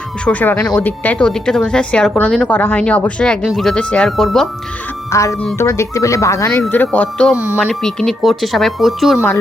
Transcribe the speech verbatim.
সর্ষে বাগানের ওদিকটায়। তো ওদিকটা তোমাদের সাথে শেয়ার কোনোদিনও করা হয়নি, অবশ্যই একদিন ভিডিওতে শেয়ার করব। আর তোমরা দেখতে পেলে বাগানের ভিতরে কত মানে পিকনিক করছে সবাই, প্রচুর মানুষ।